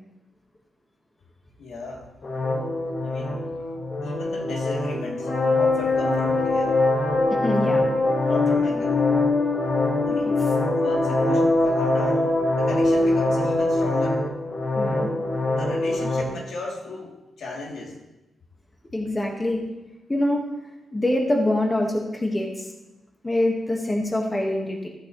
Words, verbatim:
Yeah, I mean, even the disagreements often come from fear, Yeah. not from anger. I mean, once emotion calm down, the connection becomes even stronger. Hmm. The relationship matures through challenges. Exactly. You know, there the bond also creates with the sense of identity.